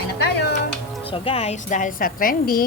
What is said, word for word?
Na tayo. So guys, dahil sa trending